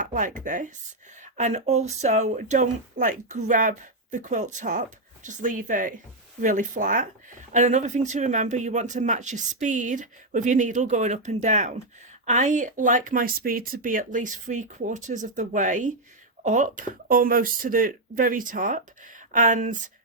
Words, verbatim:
like this, and also don't like grab the quilt top, just leave it really flat. And another thing to remember, you want to match your speed with your needle going up and down. I like my speed to be at least three quarters of the way up, almost to the very top, and